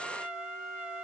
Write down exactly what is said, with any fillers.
(no speech)